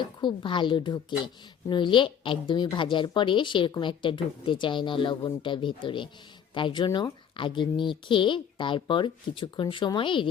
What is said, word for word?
খুব ভালো ঢোকে, নইলে একদমই ভাজার পরে সেরকম একটা ঢুকতে চায় না লবণটা ভেতরে। তার জন্য আগে মেখে তারপর কিছুক্ষণ সময়